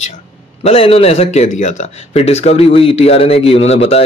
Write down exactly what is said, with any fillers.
अच्छा, मतलब इन्होंने ऐसा कह दिया था। फिर डिस्कवरी हुई टीआरएनए की, उन्होंने बताया